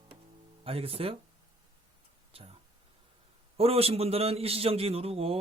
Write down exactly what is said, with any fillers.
알겠어요? 자, 어려우신 분들은 일시정지 누르고